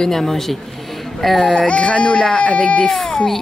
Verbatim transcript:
Donner à manger. Euh, granola avec des fruits